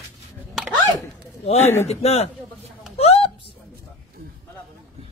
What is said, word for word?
Ay! Ay, muntik na.